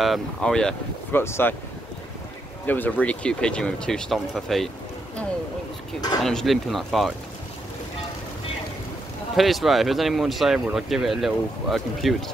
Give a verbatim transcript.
Um, oh yeah, forgot to say, there was a really cute pigeon with two stomper feet. Oh, it was cute. And it was limping like fuck. Put it this way, if there's any more disabled, I'll give it a little uh, computer